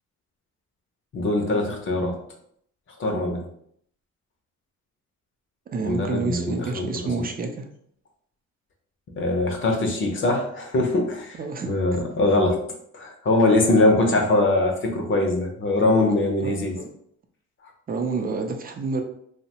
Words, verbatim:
دول ثلاث اختيارات، اختار ما بينهم. آه، ممكن مدرب اسمه ممكن المنتخب اسمه البرازيلي. شياكا. آه، اخترت الشيك صح؟ آه، غلط. هو الاسم اللي انا ما كنتش عارف افتكره كويس ده، رامون مينيزيز. رغم إن ده في حد